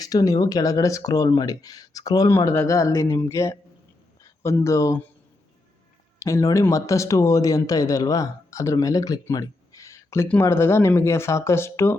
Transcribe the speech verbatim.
Next ನೀವು ಕೆಳಗಡೆ scroll ಮಾಡಿ. ಸ್ಕ್ರೋಲ್ ಮಾಡಿದಾಗ ಅಲ್ಲಿ ನಿಮಗೆ ಒಂದು ಇಲ್ಲಿ ನೋಡಿ ಮತ್ತಷ್ಟು ಓದಿ ಅಂತ ಇದೆ ಅಲ್ವಾ, ಅದ್ರ ಮೇಲೆ ಕ್ಲಿಕ್ ಮಾಡಿ. ಕ್ಲಿಕ್ ಮಾಡಿದಾಗ ನಿಮಗೆ ಸಾಕಷ್ಟು